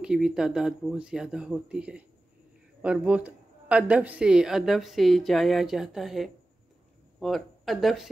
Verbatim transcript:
की भी तादाद बहुत ज़्यादा होती है और बहुत अदब से अदब से जाया जाता है और अदब से